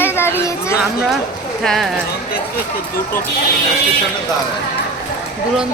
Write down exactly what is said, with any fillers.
আমরা হ্যাঁ দুটো